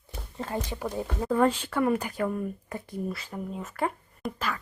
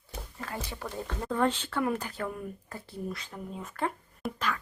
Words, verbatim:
Czekajcie, podejdę. Wąsika mam taką, taką muślamniówkę. Tak,